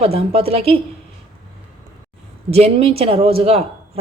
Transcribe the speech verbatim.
దంపతులకి జన్మించిన రోజుగా